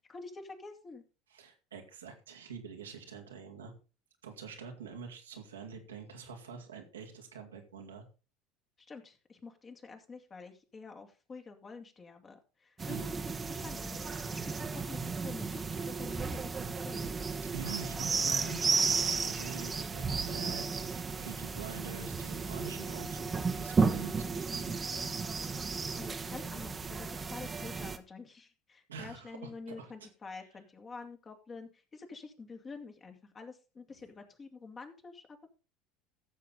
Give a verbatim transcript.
Wie konnte ich den vergessen? Exakt. Ich liebe die Geschichte hinter ihm, ne? Vom zerstörten Image zum Fanliebling, das war fast ein echtes Comeback-Wunder. Stimmt, ich mochte ihn zuerst nicht, weil ich eher auf ruhige Rollen stehe, aber irgendwie ist es interessant. Es ist einfach nicht so schlimm. Das ist wirklich gut gelungen. Also ganz anders. Ich bin ein totales K-Drama-Junkie. Crash Landing on You, fünfundzwanzig, einundzwanzig, Goblin. Diese Geschichten berühren mich einfach. Alles ein bisschen übertrieben romantisch, aber